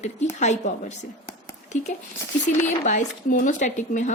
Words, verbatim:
की high power से, ठीक है। इसीलिए बाइस मोनोस्टैटिक में हम